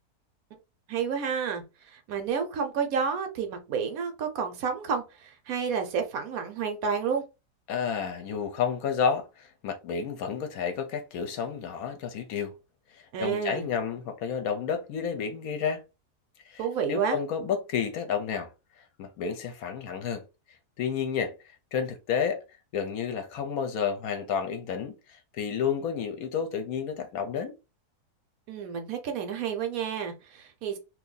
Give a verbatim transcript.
Hay quá ha. Mà nếu không có gió thì mặt biển á, có còn sóng không? Hay là sẽ phẳng lặng hoàn toàn luôn? À, dù không có gió, mặt biển vẫn có thể có các kiểu sóng nhỏ do thủy triều, dòng chảy À, ngầm hoặc là do động đất dưới đáy biển gây ra. thú vị Nếu quá. không có bất kỳ tác động nào, mặt biển sẽ phẳng lặng hơn. Tuy nhiên nha, trên thực tế gần như là không bao giờ hoàn toàn yên tĩnh vì luôn có nhiều yếu tố tự nhiên nó tác động đến. Ừm, mình thấy cái này nó hay quá nha. Thì